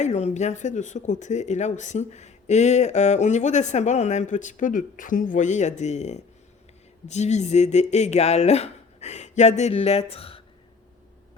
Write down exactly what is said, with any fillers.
ils l'ont bien fait de ce côté et là aussi. Et euh, au niveau des symboles, on a un petit peu de tout. Vous voyez, il y a des divisés, des égales, il y a des lettres